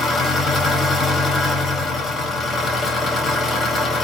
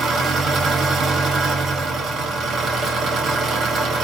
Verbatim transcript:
(no speech)